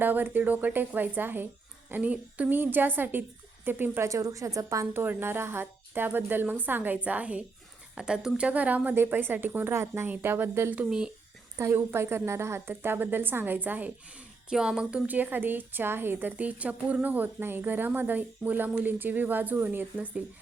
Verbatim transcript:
झाडावरती डोकं टेकवायचं आहे आणि तुम्ही ज्यासाठी ते पिंपळाच्या वृक्षाचं पान तोडणार आहात त्याबद्दल मग सांगायचं आहे. आता तुमच्या घरामध्ये पैसा टिकून राहत नाही त्याबद्दल तुम्ही काही उपाय करणार आहात तर त्याबद्दल सांगायचं आहे. किंवा मग तुमची एखादी इच्छा आहे तर ती इच्छा पूर्ण होत नाही, घरामध्ये मुला मुलींची विवाह जुळून येत नसतील